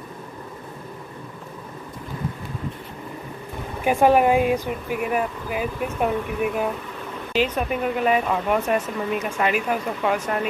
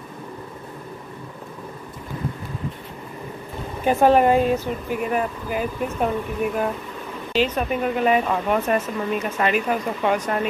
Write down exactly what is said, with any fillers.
कैसा लगा ये सूट वगैरह आपको गाइस, प्लीज़ कमेंट कीजिएगा। यही शॉपिंग करके लाए और बहुत सारा सब मम्मी का साड़ी था उसका फॉल आने